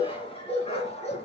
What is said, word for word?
(no speech)